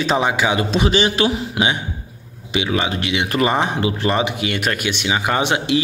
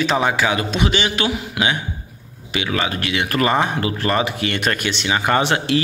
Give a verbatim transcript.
Tá lacrado por dentro, né? Pelo lado de dentro lá, do outro lado que entra aqui assim na casa. E